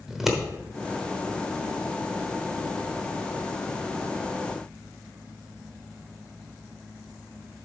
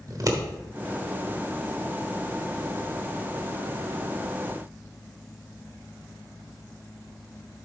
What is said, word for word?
(no speech)